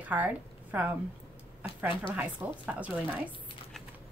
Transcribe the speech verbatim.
card from a friend from high school, so that was really nice.